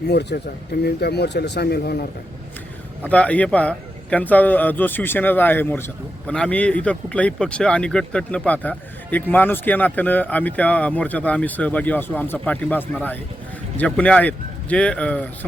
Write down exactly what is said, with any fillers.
मोर्चाचा, तुम्ही त्या मोर्चाला सामील होणार का? आता हे पहा, त्यांचा जो शिवसेनेचा आहे मोर्चा, पण आम्ही इथं कुठलाही पक्ष आणि गटतट न पाहता एक माणुसकी या नात्यानं आम्ही त्या मोर्चात आम्ही सहभागी असू, आमचा पाठिंबा असणार आहे. ज्या कुणी आहेत जे